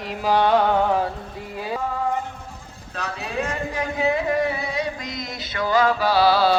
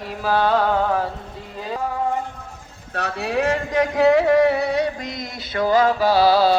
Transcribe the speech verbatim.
ঈমান দিয়ে তাদের দেখে বিশ্ব আবার